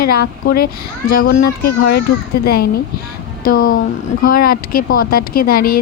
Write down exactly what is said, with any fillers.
রাগ করে জগন্নাথকে ঘরে ঢুকতে দেয়নি, তো ঘর আটকে পথ আটকে দাঁড়িয়ে